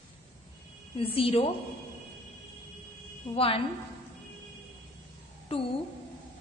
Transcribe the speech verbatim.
zero, one, two,